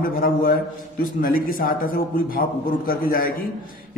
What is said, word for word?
भरा हुआ है, तो इस नली की सहायता से वो पूरी भाप ऊपर उठ करके जाएगी।